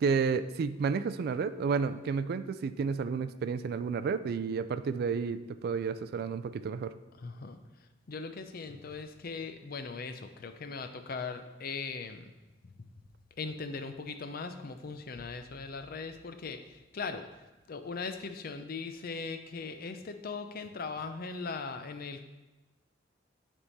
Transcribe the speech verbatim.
Que si manejas una red, o bueno, que me cuentes si tienes alguna experiencia en alguna red y a partir de ahí te puedo ir asesorando un poquito mejor. Ajá. Yo lo que siento es que, bueno, eso, creo que me va a tocar eh, entender un poquito más cómo funciona eso de las redes, porque, claro, una descripción dice que este token trabaja en, la, en el